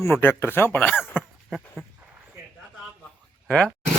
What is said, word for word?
નું ટ્રેક્ટર છે પણ હે